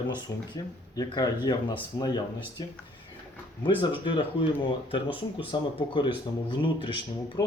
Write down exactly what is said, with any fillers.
термосумки, яка є в нас в наявності. Ми завжди рахуємо термосумку саме по корисному внутрішньому простору.